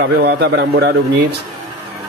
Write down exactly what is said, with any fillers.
Vylila ta brambora dovnitř.